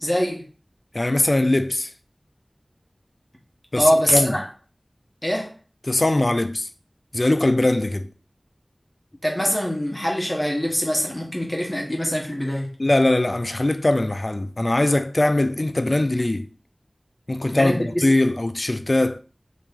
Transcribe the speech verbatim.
زي. يعني مثلا اللبس، بس اه بس تصنع. انا. ايه. تصنع لبس زي لوكال براند كده. طب مثلا محل شبه اللبس مثلا ممكن يكلفنا قد ايه مثلا في البدايه؟ لا لا لا لا، مش هخليك تعمل محل، انا عايزك تعمل انت براند ليه. ممكن تعمل براند الاسم. بناطيل او تيشرتات.